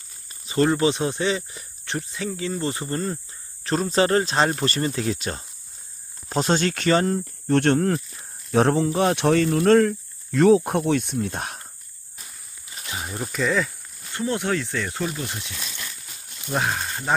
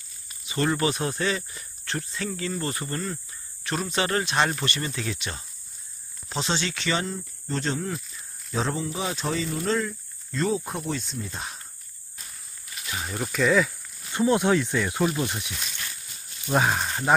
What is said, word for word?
솔버섯의 생긴 모습은 주름살을 잘 보시면 되겠죠. 버섯이 귀한 요즘 여러분과 저희 눈을 유혹하고 있습니다. 자, 이렇게 숨어서 있어요, 솔버섯이. 와,